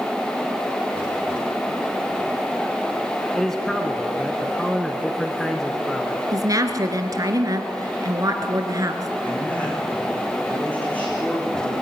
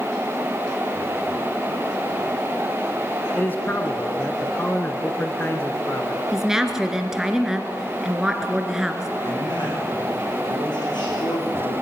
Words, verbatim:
It is probable that the pollen of different kinds of flowers. His master then tied him up and walked toward the house.